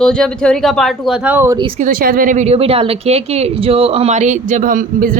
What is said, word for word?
तो जब थ्योरी का पार्ट हुआ था, और इसकी तो शायद मैंने वीडियो भी डाल रखी है कि जो हमारी जब हम बिज़नेस